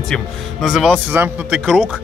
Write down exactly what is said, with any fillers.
назывался «Замкнутый круг».